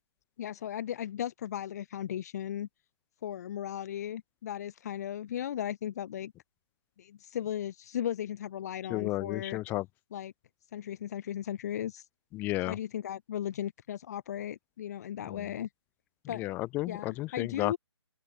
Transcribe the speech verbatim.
Yeah, so I d it does provide, like, a foundation for morality that is kind of, you know, that I think that, like, the civili civilizations have relied on for, Civilizations have like, centuries and centuries and centuries. I Yeah. do think that religion does operate, you know, in that Mhm. way. But, Yeah, I do I yeah, do I think that do